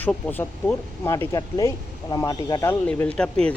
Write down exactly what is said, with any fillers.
একশো পঁচাত্তর মাটি কাটলেই ওরা মাটি কাটার লেভেলটা পেয়ে